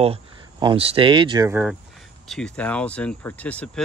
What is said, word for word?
on stage, over two thousand participants.